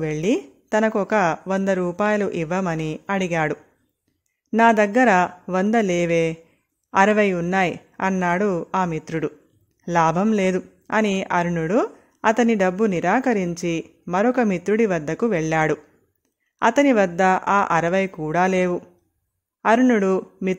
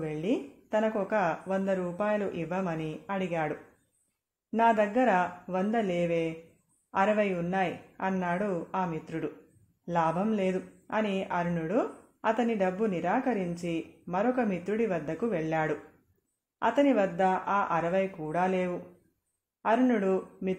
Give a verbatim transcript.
వెళ్ళి తనకొక వంద రూపాయలు ఇవ్వమని అడిగాడు. నా దగ్గర వంద లేవే, అరవై ఉన్నాయి అన్నాడు ఆ మిత్రుడు. లాభం లేదు అని అరుణుడు అతని డబ్బు నిరాకరించి మరొక మిత్రుడి వద్దకు వెళ్ళాడు. అతని వద్ద ఆ అరవై కూడా లేవు. అరుణుడు